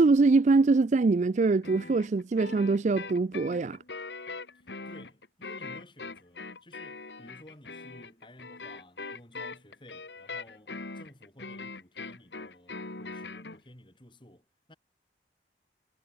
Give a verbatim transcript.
是不是一般就是在你们这儿读硕士基本上都是要读博呀？对，因为你没有选择，就是比如说你是白人的话，你不用交学费，然后政府会给你补贴你的伙食，补贴你的住宿。那